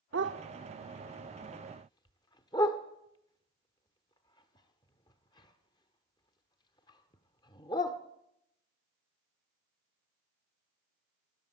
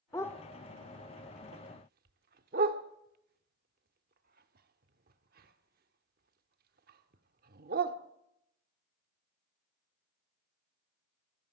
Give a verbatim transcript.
Whoa.